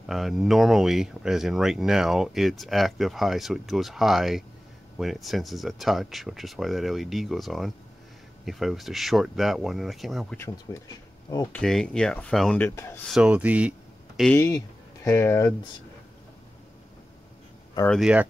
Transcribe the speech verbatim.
Uh, normally, as in right now, it's active high, so it goes high when it senses a touch, which is why that L E D goes on. If I was to short that one, and I can't remember which one's which. Okay, yeah, found it. So the A pads are the active